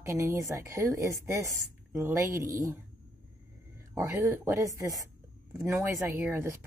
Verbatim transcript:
And then he's like, who is this lady? Or who? What is this noise I hear of this